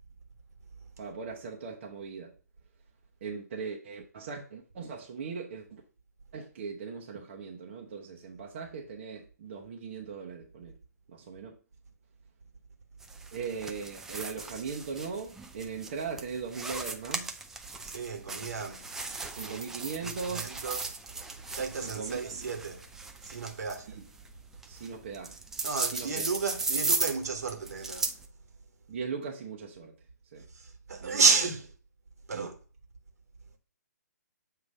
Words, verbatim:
para poder hacer toda esta movida. Entre eh, pasajes, vamos a asumir eh, que tenemos alojamiento, ¿no? Entonces, en pasajes tenés dos mil quinientos dólares, poner, más o menos. Eh, el alojamiento no, en entrada tenés dos mil dólares más. Sí, en comida cinco mil quinientos. Ya estás en seis, siete, sin hospedaje. Sin hospedaje. No, sin diez lucas, diez lucas y mucha suerte tenés que tener. diez lucas y mucha suerte, sí. Perdón.